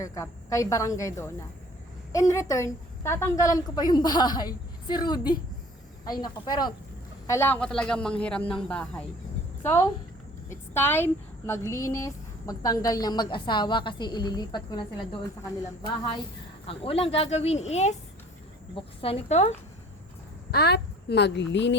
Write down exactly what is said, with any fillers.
kay Barangay Donna. In return, tatanggalan ko pa yung bahay. Si Rudy. Ay nako, pero kailangan ko talaga manghiram ng bahay. So, it's time maglinis, magtanggal ng mag-asawa kasi ililipat ko na sila doon sa kanilang bahay. Ang unang gagawin is buksan ito at maglinis.